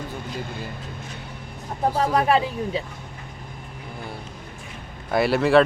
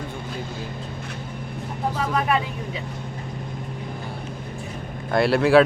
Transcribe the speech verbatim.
झोपले आता बाबा गाडी घेऊन द्या आईला मी गाडी